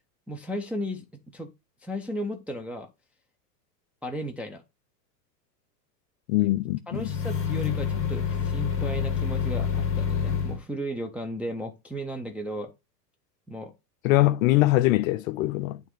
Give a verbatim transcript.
もう最初に、ちょ、最初に思ったのが、あれみたいな。うん。楽しさっていうよりかはちょっと心配な気持ちがあったんだよね。もう古い旅館で、もう大きめなんだけど、もそれはみんな初めてそこ行くのは。